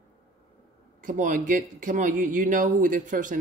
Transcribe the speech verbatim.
Come on, get, come on, you, you know who this person